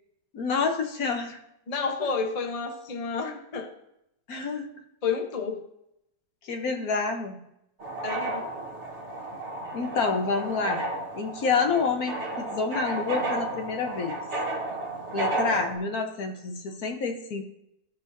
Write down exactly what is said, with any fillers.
Nossa senhora. Não, foi, foi uma assim, uma foi um tour. Que bizarro. Aham. Então, vamos lá. Em que ano o homem pisou na Lua pela primeira vez? Letra A, mil novecentos e sessenta e cinco.